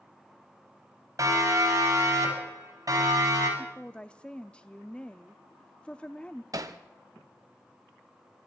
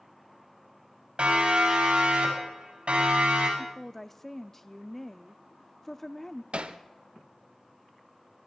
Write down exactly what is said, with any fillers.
Behold, I say unto you, Nay: for if a man